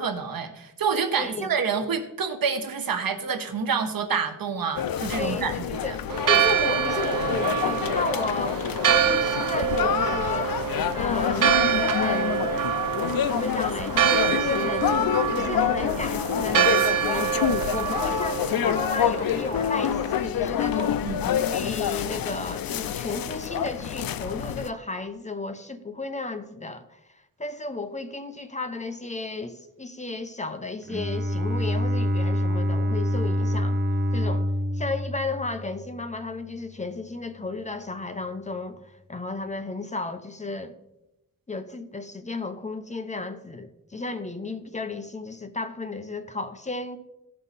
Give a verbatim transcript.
可能哎，就我觉得感性的人会更被就是小孩子的成长所打动啊，就这种感觉。那个全身心的去投入这个孩子，我是不会那样子的。但是我会根据他的那些一些小的一些行为或者语言什么的，我会受影响。这种像一般的话，感性妈妈他们就是全身心的投入到小孩当中，然后他们很少就是有自己的时间和空间这样子。就像你，你比较理性，就是大部分的是考先